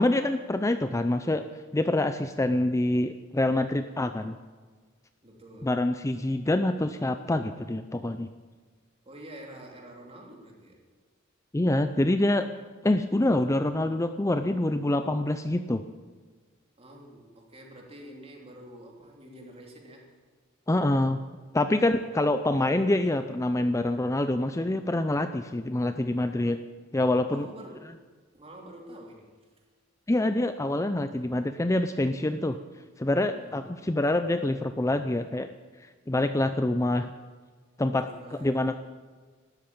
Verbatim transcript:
Cuma dia kan pernah itu kan, maksudnya dia pernah asisten di Real Madrid A kan. Betul. Bareng si Zidane atau siapa gitu dia pokoknya. Oh iya, era era Ronaldo berarti ya. Iya, jadi dia eh udah udah Ronaldo udah keluar, dia dua ribu delapan belas gitu. Um, oke, berarti ini baru apa new generation ya. Heeh. Tapi kan kalau pemain dia iya pernah main bareng Ronaldo, maksudnya dia pernah ngelatih sih, ngelatih di Madrid. Ya walaupun Oh, baru malah baru tahu ini. iya dia awalnya ngelatih di Madrid kan dia habis pensiun tuh. Sebenarnya aku sih berharap dia ke Liverpool lagi ya, kayak baliklah ke rumah tempat ke- di mana